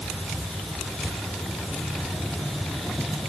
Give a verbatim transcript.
(no speech)